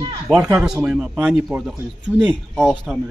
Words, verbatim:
बर्खाको समयमा पानी पर्दाखेरि चुने अवस्थामा